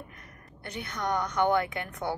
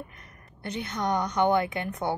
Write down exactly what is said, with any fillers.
how, how I can forget